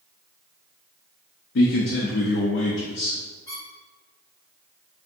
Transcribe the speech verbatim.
Be content with your wages.